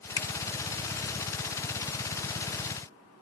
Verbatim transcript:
(no speech)